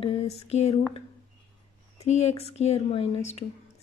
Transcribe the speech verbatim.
square root three x square minus two.